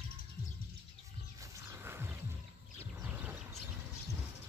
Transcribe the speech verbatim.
(no speech)